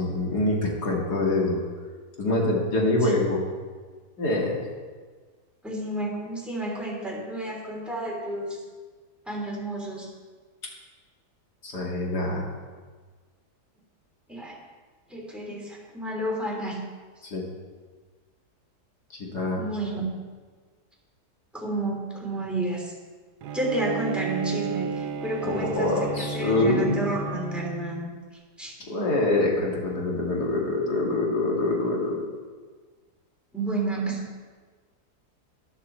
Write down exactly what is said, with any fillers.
Ni te cuento de eso. Es más, ya, ya ni juego. Eh, Pues sí me, sí me cuentan, me has contado de tus años mozos. Soy la... Ay, qué pereza, malo fatal. Sí, chita. Bueno, como, como digas. Yo te voy a contar un chisme, pero como estás tan casero, yo no te voy a contar nada. Eh, cuenta, cuenta, cuenta, cuenta, cuenta, cuenta, cuenta, cuenta. Bueno,